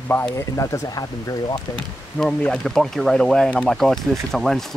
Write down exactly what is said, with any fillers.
by it, and that doesn't happen very often. Normally I debunk it right away and I'm like, oh, it's this, it's a lens flare.